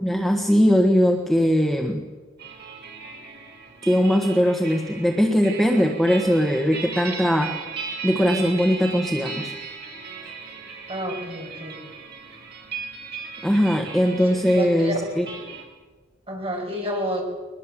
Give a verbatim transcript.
No es así, yo digo que, que un basurero celeste. De, es que depende, por eso, de, de qué tanta decoración bonita consigamos. Ah, ok, ok. Ajá, y Y entonces, vendría, eh, ajá, y digamos,